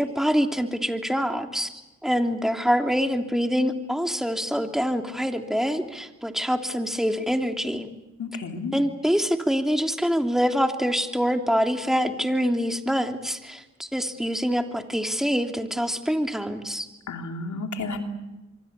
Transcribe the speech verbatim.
their body temperature drops, and their heart rate and breathing also slow down quite a bit, which helps them save energy. Okay. And basically, they just kind of live off their stored body fat during these months, just using up what they saved until spring comes. Ah, okay, that